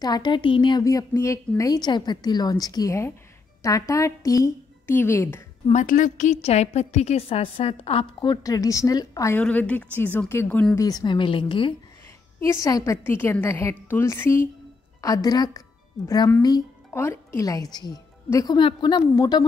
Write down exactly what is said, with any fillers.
Tata T ने अभी अपनी एक नई चाय पत्ती लॉन्च की है, टाटा टी टीवेद। मतलब कि चाय पत्ती के साथ साथ आपको ट्रेडिशनल आयुर्वेदिक चीज़ों के गुण भी इसमें मिलेंगे। इस चाय पत्ती के अंदर है तुलसी, अदरक, ब्रह्मी और इलायची। देखो मैं आपको ना मोटा